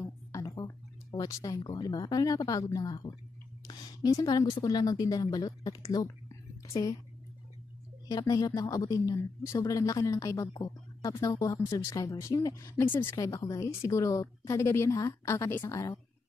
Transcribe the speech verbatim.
ano ko, watch time ko, diba? Parang napapagod na nga ako. Minsan parang gusto ko lang magtinda ng balot at itlog. Kasi, hirap na hirap na akong abutin yun. Sobra lang laki na ng ibag ko. Tapos nakukuha akong subscribers. Yung nag-subscribe ako guys, siguro kada gabi yan ha, ah, kada isang araw.